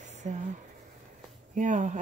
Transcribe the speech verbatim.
So, yeah.